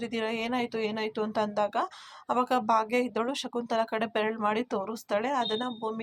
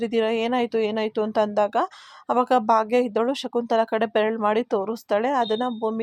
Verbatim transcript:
ಇದ್ದೀರಾ, ಏನಾಯ್ತು ಏನಾಯ್ತು ಅಂತ ಅಂದಾಗ ಅವಾಗ ಭಾಗ್ಯ ಇದ್ದವಳು ಶಕುಂತಲಾ ಕಡೆ ಬೆರಳು ಮಾಡಿ ತೋರಿಸ್ತಾಳೆ. ಅದನ್ನ ಭೂಮಿ